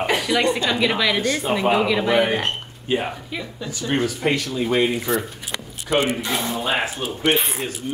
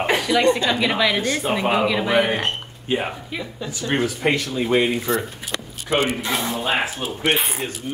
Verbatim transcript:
She likes to come get a bite of this and then go get a bite of that. Yeah. Here. And Sabrina was patiently waiting for Cody to give him the last little bit of his